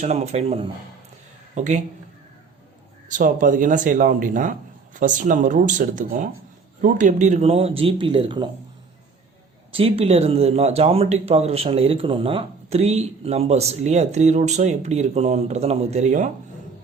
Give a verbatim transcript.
நம்ம ஃபைண்ட் பண்ணணும். Okay, so அப்போ அதுக்கு என்ன செய்யலாம் அப்படின்னா ஃபஸ்ட்டு நம்ம ரூட்ஸ் எடுத்துக்கோம். ரூட் எப்படி இருக்கணும்? ஜிபியில் இருக்கணும். ஜிபியில் இருந்ததுன்னா ஜாமெட்ரிக் ப்ராக்ரெஷனில் இருக்கணும்னா த்ரீ நம்பர்ஸ் இல்லையா, த்ரீ ரூட்ஸும் எப்படி இருக்கணுன்றதை நமக்கு தெரியும்.